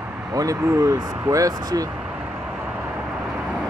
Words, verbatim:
ônibus Quest